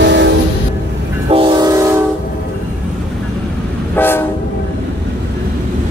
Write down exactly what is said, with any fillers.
(no speech)